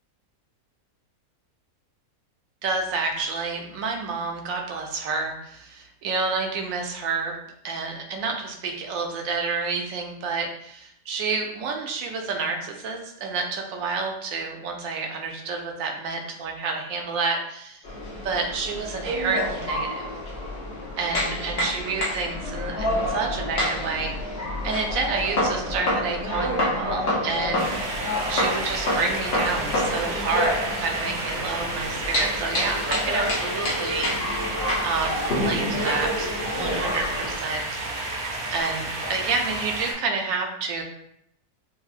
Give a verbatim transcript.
Does actually. My mom, God bless her, you know, and I do miss her, and and not to speak ill of the dead or anything, but she one, she was a narcissist, and that took a while to once I understood what that meant to learn how to handle that, but she was inherently negative, and and she viewed things in in such a negative way, and instead I used to start the day calling my mom, and she would just bring me down so hard and kinda make me low in my spirit, so yeah, I could absolutely, um, relate to that one hundred percent, and, uh, yeah, I mean, you do kinda have to